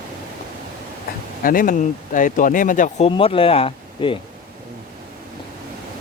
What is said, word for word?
อันนี้มันไอตัวนี้มันจะคุมหมดเลยอ่ะพี่